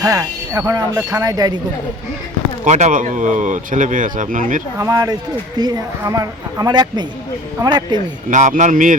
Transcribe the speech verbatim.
হ্যাঁ, এখন আমরা থানায় ডায়েরি করব। কয়টা ছেলে মেয়ে আছে আপনার মেয়ের? আমার আমার আমার এক মেয়ে, আমার একটাই মেয়ে। না, আপনার মেয়ের